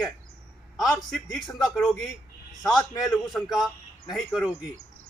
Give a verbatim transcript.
आप सिर्फ दीक्षांका करोगी, साथ में लघु शंका नहीं करोगी।